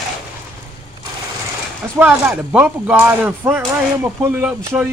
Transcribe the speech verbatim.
That's why I got the bumper guard in front right here. I'm gonna pull it up and show you.